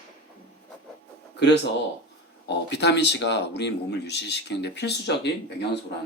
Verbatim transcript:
그래서 어, 비타민C가 우리 몸을 유지시키는데 필수적인 영양소라는